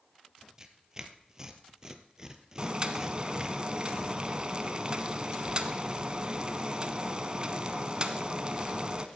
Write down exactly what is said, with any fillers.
(no speech)